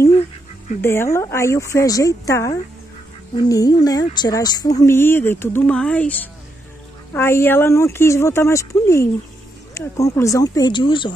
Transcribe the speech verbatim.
dela, aí eu fui ajeitar o ninho, né? Tirar as formigas e tudo mais. Aí ela não quis voltar mais pro ninho. A conclusão, perdi os ovos.